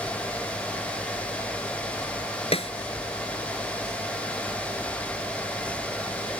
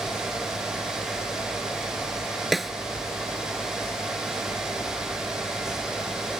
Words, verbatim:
(no speech)